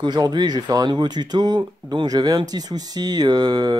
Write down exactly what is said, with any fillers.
qu'aujourd'hui je vais faire un nouveau tuto. Donc j'avais un petit souci euh,